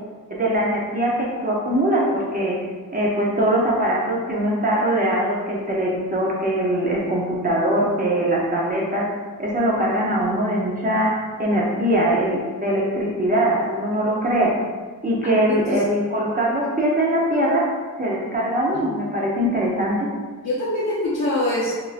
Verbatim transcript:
de la energía que tú acumulas, porque eh, pues todos los aparatos que uno está rodeado, que el televisor, que el, el computador, que las tabletas, eso lo cargan a uno de mucha energía, de, de electricidad, uno no lo cree, y que el, el colocar los pies en la tierra se descarga uno, me parece interesante. Yo también he escuchado eso.